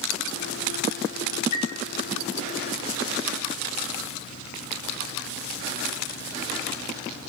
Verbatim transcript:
(no speech)